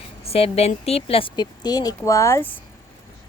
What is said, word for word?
seventy plus fifteen equals